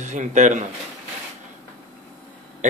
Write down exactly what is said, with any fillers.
internas.